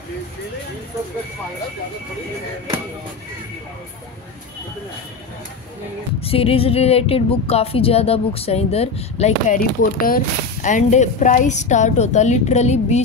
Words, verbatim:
series related book काफ़ी ज़्यादा books हैं इधर, like Harry Potter, and price start होता लिटरली बीस